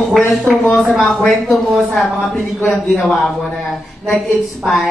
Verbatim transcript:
Kwento mo, sa mga kwento mo, sa mga pelikulang ginawa mo na nag-inspire.